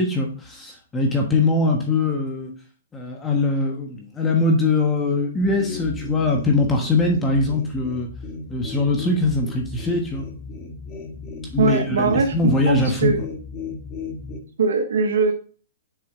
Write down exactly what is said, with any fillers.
tu vois, avec un paiement un peu euh, euh, à, le- à la mode euh, U S, tu vois, un paiement par semaine, par exemple, euh, euh, ce genre de truc, ça, ça me ferait kiffer, tu vois. Mais, Ouais, euh, bah en mais vrai, je sinon, comprends voyage à parce fond, quoi. que, parce que le jeu